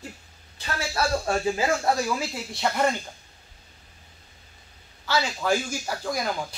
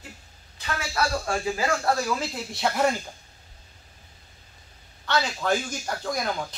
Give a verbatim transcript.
참외 따도 어, 저 메론 따도 요 밑에 이렇게 새파르니까 안에 과육이 딱 쪼개놓으면